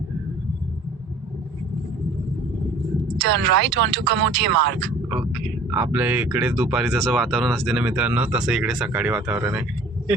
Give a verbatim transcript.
Turn right onto Kamotie Marg. Okay, आपल्या इकडे दुपारी जसं वातावरण असते ना मित्रांनो, तसं इकडे सकाळी वातावरण आहे.